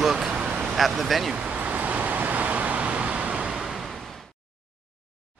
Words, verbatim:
look at the venue.